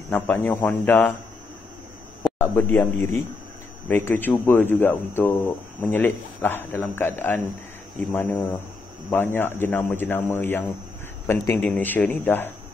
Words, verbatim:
nampaknya Honda tak berdiam diri. Mereka cuba juga untuk menyelit lah dalam keadaan di mana banyak jenama-jenama yang penting di Malaysia ni dah